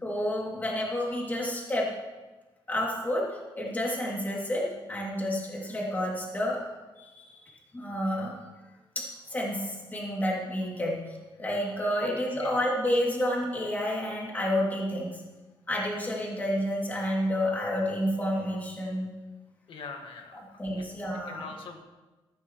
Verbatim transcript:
So whenever we just step our foot, it just senses it and just it records the uh, sensing that we get. Like uh, it is all based on A I and IoT things, artificial intelligence and uh, IoT information Yeah, yeah. It things. it Yeah. also